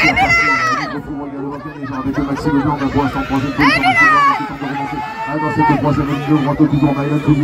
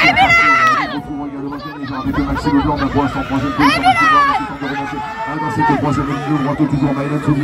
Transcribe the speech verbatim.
Retrouvons également Canet avec Maxime Blanc, d'un point à son projet de position. Maxime Blanc qui tente de remonter dans cette troisième ligne droite, toujours Maëlan